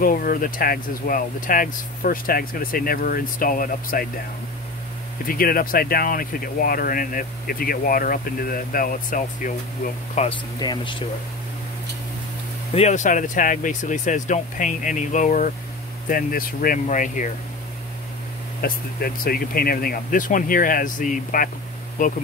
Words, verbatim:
over the tags as well. The tags, first tag is going to say never install it upside down. If you get it upside down, it could get water in it, and if, if you get water up into the bell itself, you'll will cause some damage to it. The other side of the tag basically says don't paint any lower than this rim right here. That's, the, that's so you can paint everything up. This one here has the black locomotive